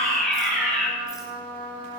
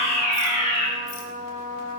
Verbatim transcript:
(no speech)